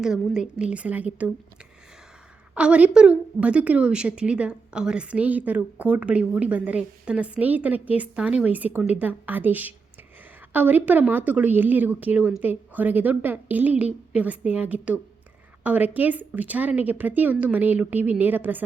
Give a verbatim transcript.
ಮುಂದೆ ನಿಲ್ಲಿಸಲಾಗಿತ್ತು. ಅವರಿಬ್ಬರು ಬದುಕಿರುವ ವಿಷಯ ತಿಳಿದ ಅವರ ಸ್ನೇಹಿತರು ಕೋರ್ಟ್ ಬಳಿ ಓಡಿ ಬಂದರೆ ತನ್ನ ಸ್ನೇಹಿತನ ಕೇಸ್ ತಾನೇ ವಹಿಸಿಕೊಂಡಿದ್ದ ಆದೇಶ್ ಅವರಿಬ್ಬರ ಮಾತುಗಳು ಎಲ್ಲಿರಿಗೂ ಕೇಳುವಂತೆ ಹೊರಗೆ ದೊಡ್ಡ ಎಲ್ ಇ ಡಿ ವ್ಯವಸ್ಥೆಯಾಗಿತ್ತು. ಅವರ ಕೇಸ್ ವಿಚಾರಣೆಗೆ ಪ್ರತಿಯೊಂದು ಮನೆಯಲ್ಲೂ ಟಿವಿ ನೇರ ಪ್ರಸಾರ